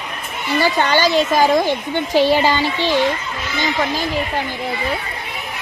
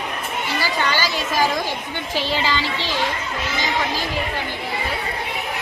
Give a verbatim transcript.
ఇంకా చాలా చేశారు. ఎగ్జిబిట్ చేయడానికి మేము కొన్ని చేసాము ఈరోజు.